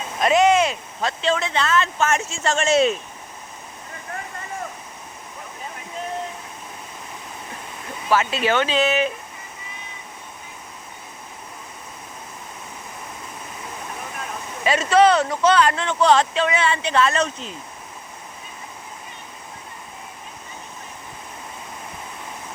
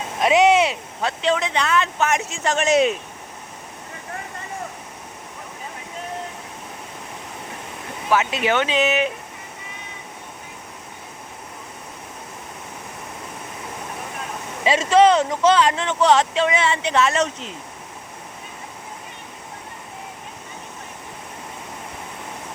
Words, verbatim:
अरे हत्ते एवढे जाण पाडशी सगळे. पाटी घेऊन ये. अरे तो नको आणू नको हत्ते एवढे आणि ते घालवशी.